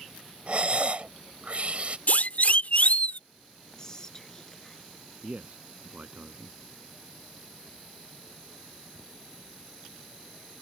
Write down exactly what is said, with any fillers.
Yeah, white target.